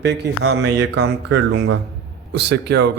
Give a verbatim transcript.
पे कि हाँ मैं ये काम कर लूँगा, उससे क्या होगा